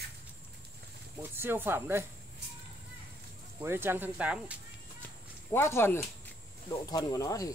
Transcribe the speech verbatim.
Một siêu phẩm đây. Quế trắng tháng tám. Quá thuần rồi. Độ thuần của nó thì